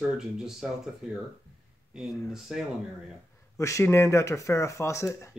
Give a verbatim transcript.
surgeon just south of here in the Salem area. Was she named after Farrah Fawcett?